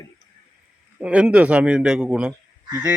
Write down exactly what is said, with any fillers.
എന്താ സ്വാമി ഇതിൻ്റെയൊക്കെ ഗുണം? ഇത്